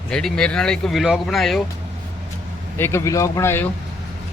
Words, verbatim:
Daddy ਮੇਰੇ ਨਾਲ ਇੱਕ ਵਲੌਗ ਬਣਾਇਓ, ਇੱਕ ਵਲੌਗ ਬਣਾਇਓ।